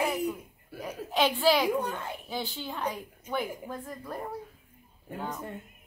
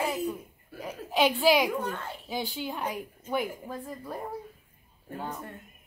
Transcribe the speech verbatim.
Exactly. Exactly. And she hype. Wait, was it Blair? No.